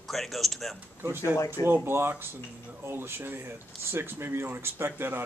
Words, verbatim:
credit goes to them. Coach, had like twelve blocks, and Ola Shenny had six. Maybe you don't expect that out